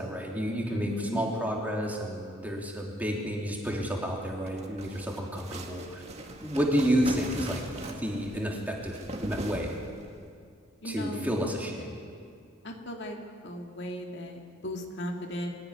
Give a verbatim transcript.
right? You, you can make small progress, and there's a big thing, you just put yourself out there, right? You make yourself uncomfortable. What do you think is like the an effective way to you know, feel less ashamed? I feel like a way that boosts confidence